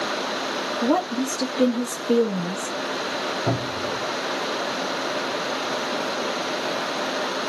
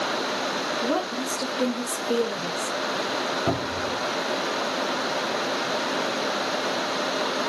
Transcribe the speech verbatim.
What must have been his feelings?